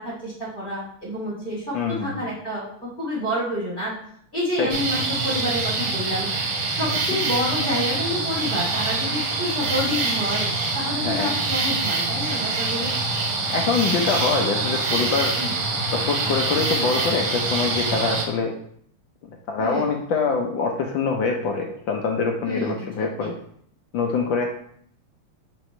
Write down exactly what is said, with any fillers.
থাকার চেষ্টা করা এবং হচ্ছে শক্ত হুম, হুম। থাকার একটা খ খুবই বড় প্রয়োজন। আর এই যে ঠিক। আমি মাত্র পরিবারের কথা বললাম, সবচেয়ে বড় জায়গা কিন্তু পরিবার। তারা যদি একটু সাপোর্টিভ হয়, তাহলে কিন্তু হ্যাঁ। আরো সহজ হয়। তাই না ব্যাপারগুলো? এখন যেটা হয় আসলে পরিবার সাপোর্ট করে, করে তো বড় করে একটা সময় গিয়ে তারা আসলে মানে তারাও হুম, অনেকটা অর্থশূন্য হয়ে পড়ে। সন্তানদের উপর হুম, নির্ভরশীল আচ্ছা, হয়ে আচ্ছা। পড়ে। নতুন করে